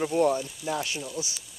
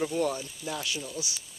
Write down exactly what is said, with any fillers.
of one nationals.